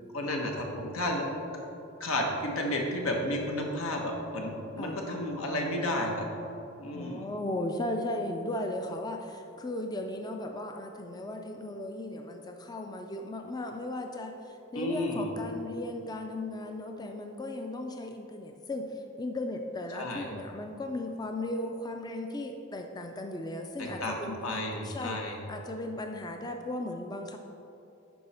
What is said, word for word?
ก็นั่นน่ะครับผม ถ้าขาดอินเทอร์เน็ตที่แบบมีคุณภาพอะ มัน คม่ันก็ะ ทำอะไรไม่ได้ครับ อือ๋อ ม โอ้โฮ ใช่ ๆ เห็นด้วยเลยค่ะว่า คือเดี๋ยวนี้เนาะแบบว่า อา ถึงแม้ว่าเทคโนโลยีเนี่ยมันจะเข้ามาเยอะมาก ๆ ไม่ว่าจะในอืเรื่องของการม เรียน การทำงานเนาะ แต่มันก็ยังต้องใช้อินเทอร์เน็ต ซึ่งอินเทอร์เน็ตแต่ใชละที่เนี่ย ่ มันก็มีความเร็ว ความแรงที่แตกต่างกันอยู่แล้ว ซึแ่ตกต่งอาจจางะเปก็ัน นไป ใชใช่ ่ อาจจะเป็นปัญหาได้ เพราะว่าเหมือนบางครั้ง